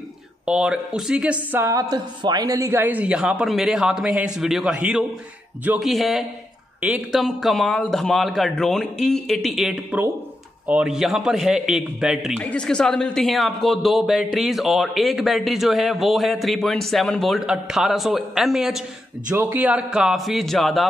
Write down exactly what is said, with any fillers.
और उसी के साथ फाइनली गाइज यहां पर मेरे हाथ में है इस वीडियो का हीरो, जो कि है एकदम कमाल धमाल का ड्रोन ई एटी एट प्रो। और यहां पर है एक बैटरी जिसके साथ मिलती हैं आपको दो बैटरीज, और एक बैटरी जो है वो है थ्री पॉइंट सेवन वोल्ट अठारह सौ एम ए एच, जो कि यार काफी ज्यादा